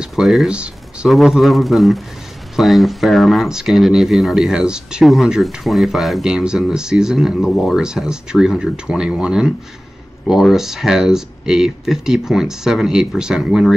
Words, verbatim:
players. So both of them have been playing a fair amount. Scandinavian already has two hundred twenty-five games in this season, and the Walrus has three hundred twenty-one in. Walrus has a fifty point seven eight percent win rate.